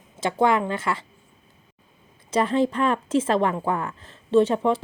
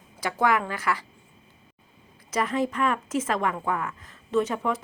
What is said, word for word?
จะกว้างนะคะจะให้ภาพที่สว่างกว่าโดยเฉพาะ